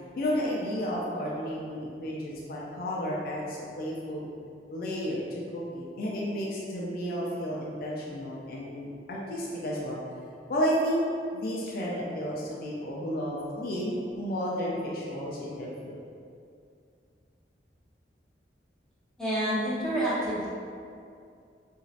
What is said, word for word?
You know, the idea of coordinating widgets by color adds a playful layer to cooking, and it makes the meal feel intentional and artistic as well. Well, I think this trend appeals to people who love clean, modern visuals in their food. And interactive